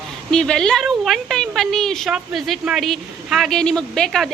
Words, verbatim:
ನೀವೆಲ್ಲರೂ one time ಬನ್ನಿ, shop visit ಮಾಡಿ. ಹಾಗೆ ನಿಮಗೆ ಬೇಕಾದ